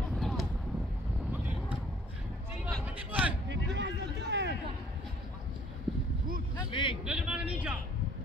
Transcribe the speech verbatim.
Vem, dá-lhe uma na ninja.